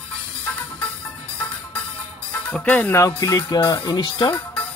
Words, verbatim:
Okay, now click uh, install.